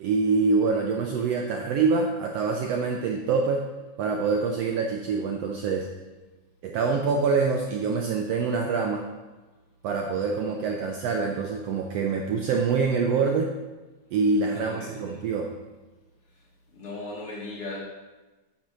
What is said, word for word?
Y bueno, yo me subí hasta arriba, hasta básicamente el tope, para poder conseguir la chichigua. Entonces estaba un poco lejos y yo me senté en una rama para poder como que alcanzarla. Entonces como que me puse muy en el borde y la rama se rompió. No, no me digas.